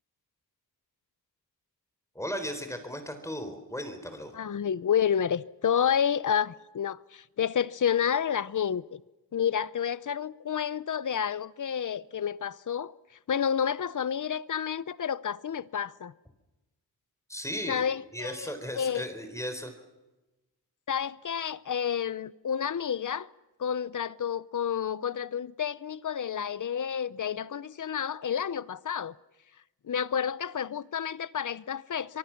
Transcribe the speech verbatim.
Hola Jessica, ¿cómo estás tú? Cuéntamelo. Ay, Wilmer, estoy, ay, no, decepcionada de la gente. Mira, te voy a echar un cuento de algo que, que me pasó. Bueno, no me pasó a mí directamente, pero casi me pasa. ¿Sabes Sí, y eso es, que, eh, y eso. sabes que eh, una amiga contrató, con, contrató un técnico del aire, de aire acondicionado el año pasado? Me acuerdo que fue justamente para esta fecha